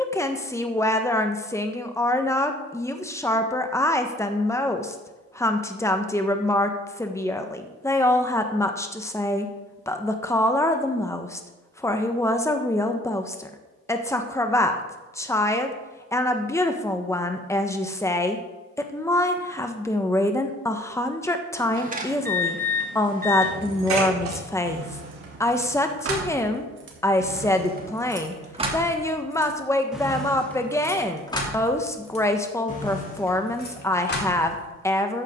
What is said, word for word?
You can see whether I'm singing or not. You've sharper eyes than most, Humpty Dumpty remarked severely. They all had much to say, but the caller the most, for he was a real boaster. It's a cravat, child, and a beautiful one, as you say. It might have been written a hundred times easily on that enormous face. I said to him, I said it plain, then you must wake them up again. Most graceful performance I have ever